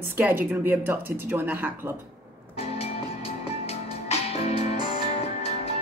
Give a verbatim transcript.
scared you're going to be abducted to join their hat club.